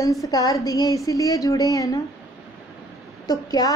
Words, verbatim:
संस्कार दिए इसीलिए जुड़े हैं ना, तो क्या